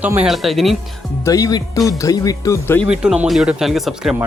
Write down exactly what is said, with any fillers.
ಮತ್ತೊಮ್ಮೆ ಹೇಳ್ತಾ ಇದ್ದೀನಿ, ದಯವಿಟ್ಟು ದಯವಿಟ್ಟು ದಯವಿಟ್ಟು ನಮ್ಮೊಂದು ಯೂಟ್ಯೂಬ್ ಚಾನಲ್ಗೆ ಸಬ್ಸ್ಕ್ರೈಬ್ ಮಾಡಿ.